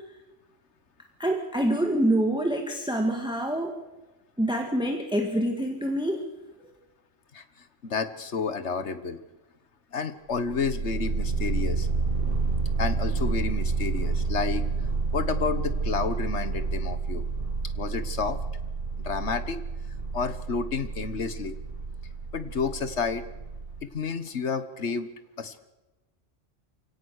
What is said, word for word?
And I don't know, like somehow that meant everything to me. That's so adorable and always very mysterious and also very mysterious. Like, what about the cloud reminded them of you? Was it soft, dramatic, or floating aimlessly? But jokes aside, it means you have craved a